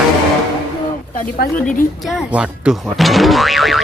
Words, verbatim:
Tadi pagi udah dicas. Waduh, waduh.